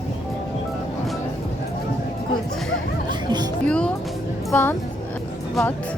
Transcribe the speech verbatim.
Good. You want what?